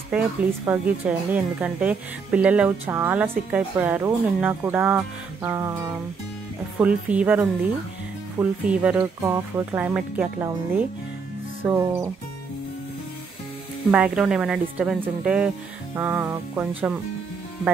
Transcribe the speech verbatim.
చేస్తే please forgive చేయండి. ఎందుకంటే పిల్లలు చాలా సిక్ అయిపోయారు. నిన్న కూడా ఫుల్ ఫీవర్ ఉంది, ఫుల్ ఫీవర్ కాఫ్ క్లైమేట్కి అట్లా ఉంది. సో బ్యాక్గ్రౌండ్ ఏమైనా డిస్టర్బెన్స్ ఉంటే కొంచెం